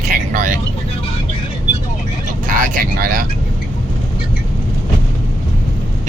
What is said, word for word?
แข่งหน่อยท้าแข่งหน่อยแล้ว